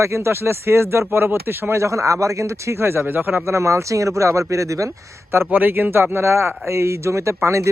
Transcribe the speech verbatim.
কিন্তু আসলে সেচ দেওয়ার পরবর্তী সময় যখন আবার কিন্তু ঠিক হয়ে যাবে, যখন আপনারা মালচিং এর উপরে আবার পেরে দিবেন, তারপরেই কিন্তু আপনারা এই জমিতে পানি